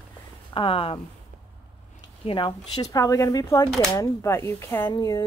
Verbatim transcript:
Um, you know, she's probably going to be plugged in, but you can use